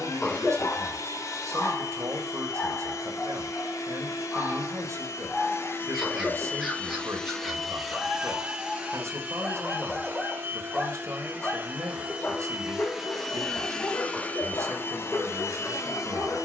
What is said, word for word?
But here's the thing. Some of the tall fir trees are cut down, and the new heights are built. This brings safety bricks on top of the cliff. And so far as I know, the frost giants have never succeeded in. We've sent them for years looking for